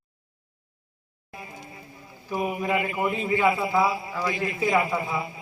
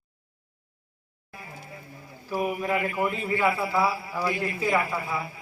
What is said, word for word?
तो मेरा रिकॉर्डिंग भी रहता था और देखते रहता था।